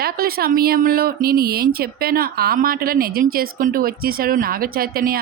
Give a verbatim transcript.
విడాకుల సమయంలో నేను ఏం చెప్పానో ఆ మాటలు నిజం చేసుకుంటూ వచ్చేశాడు నాగ చైతన్య.